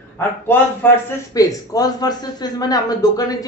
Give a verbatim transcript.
আর cost versus space, cost versus space মানে আমরা দোকানে